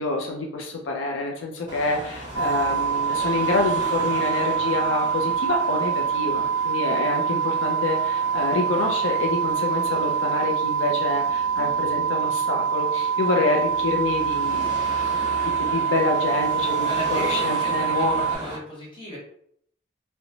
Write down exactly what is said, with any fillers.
Io son di questo parere, nel senso che, ehm, sono in grado di fornire energia positiva o negativa, quindi è è anche importante, ehm, riconoscere e di conseguenza allontanare chi invece rappresenta un ostacolo. Io vorrei arricchirmi di di di bella gente, cioè di di Guarda che conoscere gente anche nuova. nuova.